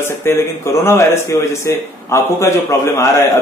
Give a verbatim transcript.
सकते हैं, लेकिन कोरोना वायरस की वजह से आंखों का जो प्रॉब्लम आ रहा है